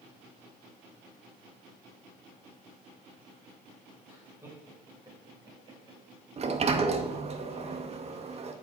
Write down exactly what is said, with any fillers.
(no speech)